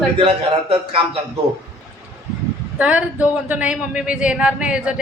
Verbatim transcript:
तिला घरातच काम चालतो. तर जो म्हणतो नाही मम्मी मी येणार नाही, जर